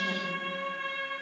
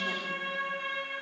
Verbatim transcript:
(no speech)